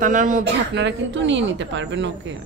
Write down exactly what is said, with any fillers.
তানার মধ্যে আপনারা কিন্তু নিয়ে নিতে পারবেন। ওকে।